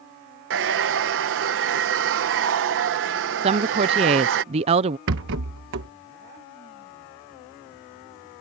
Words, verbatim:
Some of the courtiers, the elder